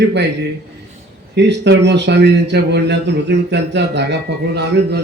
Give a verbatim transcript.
पाहिजे ही स्थळ मग स्वामीजींच्या बोलण्यातून होती. त्यांचा धागा पकडून आम्ही